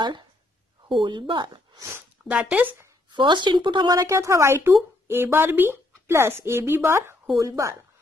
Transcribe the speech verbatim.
Whole bar. That is first input हमारा क्या था Y to, A bar B plus A B bar whole bar.